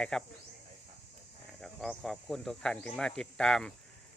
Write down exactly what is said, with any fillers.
ครับก็ขอขอบคุณทุกท่านที่มาติดตาม